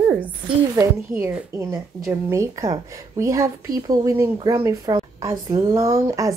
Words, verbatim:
Even here in Jamaica, we have people winning Grammy from as long as